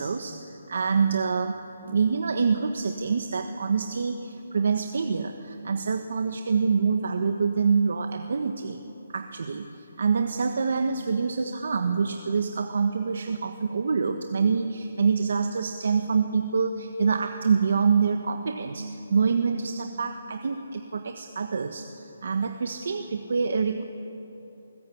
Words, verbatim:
And uh, you know, in group settings, that honesty prevents failure, and self-knowledge can be more valuable than raw ability, actually. And then self-awareness reduces harm, which is a contribution often overlooked. Many many disasters stem from people, you know, acting beyond their competence. Knowing when to step back, I think it protects others, and that restraint require,